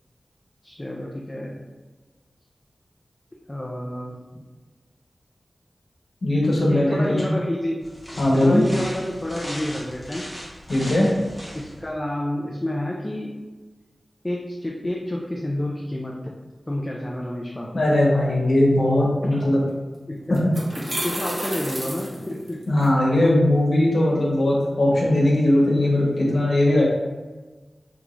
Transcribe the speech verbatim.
चलो ठीक है। अ, ये तो सब ये लेते थोड़ा हैं ये कुछ। वाला भी इजी। हाँ बोलो। हाँ, ये वाला भी थोड़ा इजी कर देते हैं। ठीक है। इसका नाम इसमें है कि एक चुट- एक चुटकी सिंदूर की कीमत तुम क्या जानो रमेश बाबू। अरे भाई ये बहुत मतलब इसका ऑप्शन दे दूंगा मैं। हाँ ये मूवी तो मतलब बहुत ऑप्शन देने की जरूरत नहीं है, मतलब कितना ये भी